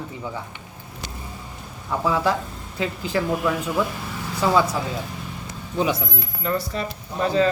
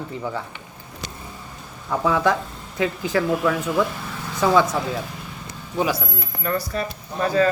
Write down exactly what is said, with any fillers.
बघा आपण आता थेट किशन मोटवाण्यांसोबत संवाद साधूयात. बोला सरजी. नमस्कार. माझ्या